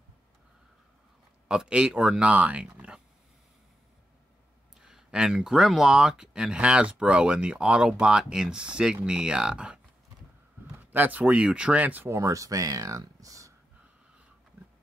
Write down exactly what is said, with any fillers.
of eight or nine. And Grimlock and Hasbro and the Autobot insignia. That's for you Transformers fans.